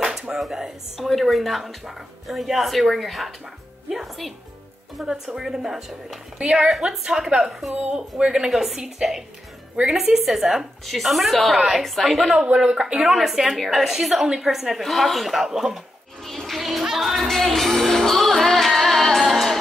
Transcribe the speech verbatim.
like tomorrow, guys. Oh my god, you're wearing that one tomorrow. Uh, yeah. So you're wearing your hat tomorrow. Yeah. Same. Oh my god, so we're gonna match every day. We are, let's talk about who we're gonna go see today. We're gonna see S Z A. She's I'm gonna so cry. excited. I'm gonna literally cry. You don't understand. Uh, she's the only person I've been talking about.